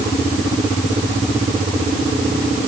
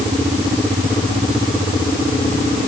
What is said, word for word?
(no speech)